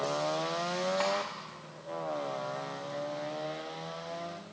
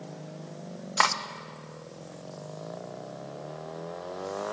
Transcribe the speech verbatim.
(no speech)